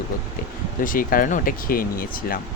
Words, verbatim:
করতে, তো সেই কারণে ওটা খেয়ে নিয়েছিলাম।